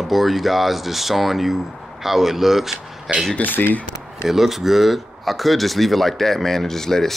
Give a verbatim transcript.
bore you guys just showing you how it looks. As you can see, it looks good. I could just leave it like that, man, and just let it